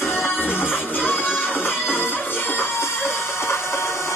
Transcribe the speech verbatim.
(no speech)